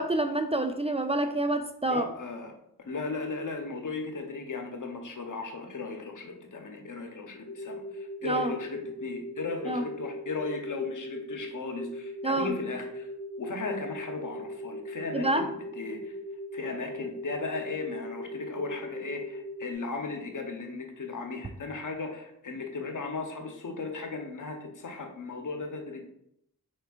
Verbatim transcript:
لمّا أنت قُلت لي ما بالك هي بقى لأ، تستغرب. لا، لا، لا، لأ، الموضوع ييجي تدريجي، يعني بدل ما تشربي عشرة إيه رأيِك لو شربتِ تمانية، إيه رأيِك لو شربتِ سبعة، إيه رأيِك لو آه، شربتِ اتنين، إيه رأيِك لو آه، شربتِ واحد، إيه رأيِك لو ما شربتيش خالص، هتيجي في آه، الآخر. وفي حاجة كمان حابب أعرّفها لِك، في إيه أماكن بقى؟ بت في أماكن ده بقى إيه، ما أنا قُلت لِك أول حاجة إيه، العامل الإيجابي اللي إنِّك تدعميها، تاني حاجة إنِّك تبعدي عنها أصحاب السوء، تالت حاجة إنها تتسحب من الموضوع ده تدريجيًا.